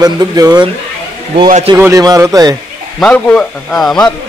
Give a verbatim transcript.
बंदूक घेऊन गोवाची गोली मारत आहे. मार गो हा मार.